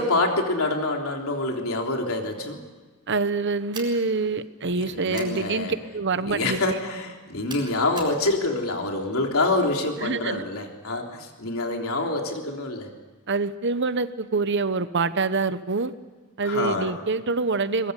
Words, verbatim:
பாட்டுக்கு நடனம் ஆடுனாருன்னு உங்களுக்கு ஞாபகம் இருக்கா ஏதாச்சும்? அது வந்து ஐயோ! ச திடீர்னு கேட்டு வரமாட்டேங்குது. நீங்க ஞாபகம் வச்சிருக்கணும்ல. அவர் உங்களுக்காக ஒரு விஷயம் பண்றாருல்ல. ஆ நீங்க அத ஞாபகம் வச்சிருக்கணும்ல. அது திருமணத்துக்கு உரிய ஒரு பாட்டா தான் இருக்கும். அது ஆ. நீங்க கேட்டோனே உடனே